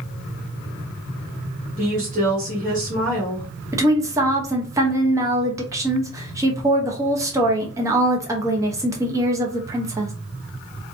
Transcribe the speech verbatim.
Do you still see his smile? Between sobs and feminine maledictions, she poured the whole story in all its ugliness into the ears of the princess.